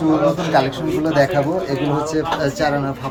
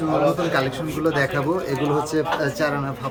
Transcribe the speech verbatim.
নতুন কালেকশনগুলো দেখাবো। এগুলো হচ্ছে চার আনা